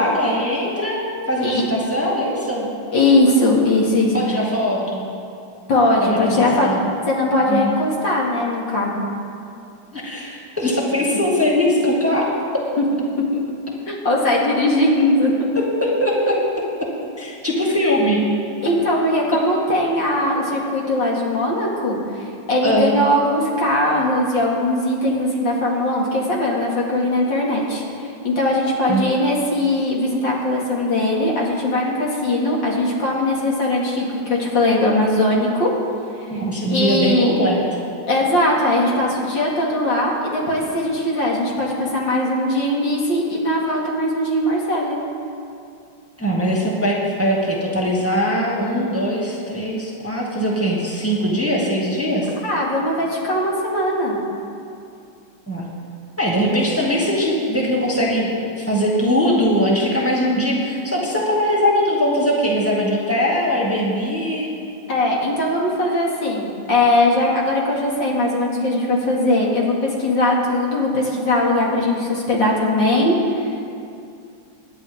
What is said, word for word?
Ela entra, faz a digitação, é isso? Isso, isso, isso. Pode tirar foto? Pode, pode tirar foto. Você não pode encostar, né, no carro. Já pensou fazer isso com o carro? Ou sai dirigindo. Tipo filme. Então, porque como tem a, o circuito lá de Mônaco, ele ah. ganhou alguns carros e alguns itens assim da Fórmula um. Fiquei sabendo, né? Foi que eu li na internet. Então a gente pode ir nesse, visitar a coleção dele, a gente vai no cassino, a gente come nesse restaurante que eu te falei do Amazônico. Nossa, e... dia bem completo. Exato, aí a gente passa o dia todo lá e depois, se a gente quiser, a gente pode passar mais um dia em Nice e na volta mais um dia em Marselha. Tá, mas você vai, vai o quê? Totalizar um, dois, três, quatro, fazer o quê? Cinco dias? Seis dias? Ah, vamos dedicar uma semana. É, de repente também se a gente vê que não consegue fazer tudo, a gente fica mais um dia, só precisa fazer uma reserva de tudo. Vamos fazer o quê? Reserva de hotel, Airbnb? É, então vamos fazer assim, é, já, agora que eu já sei mais ou menos o que a gente vai fazer, eu vou pesquisar tudo, vou pesquisar lugar pra gente se hospedar também.